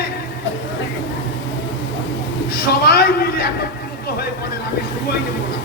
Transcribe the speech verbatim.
সবাই মিলে একত্রিত হয়ে বলেন আমি সময় নেব না।